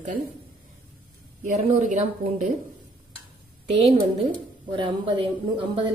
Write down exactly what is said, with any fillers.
இருநூறு கிராம் பூண்டு, தேன் வந்து ஒரு ஐம்பது ஐம்பது